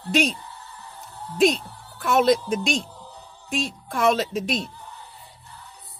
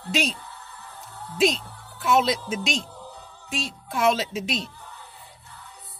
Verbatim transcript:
Deep. Deep. Call it the deep. Deep. Call it the deep.